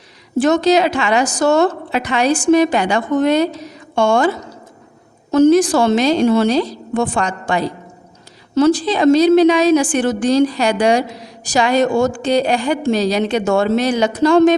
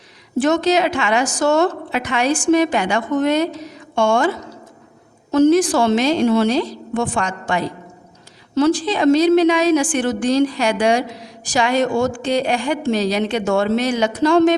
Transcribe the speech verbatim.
जो कि अठारह सौ अट्ठाईस में पैदा हुए और उन्नीस सौ में इन्होंने वफ़ात पाई। मुंशी अमीर मीनाई नसीरुद्दीन हैदर शाह औद के अहद में यानी कि दौर में लखनऊ में